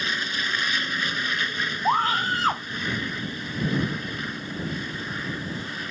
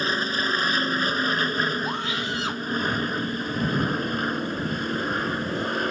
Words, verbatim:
(no speech)